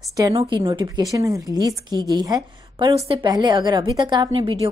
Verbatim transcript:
Steno की notification release की गई है। पर उससे पहले अगर अभी तक आपने वीडियो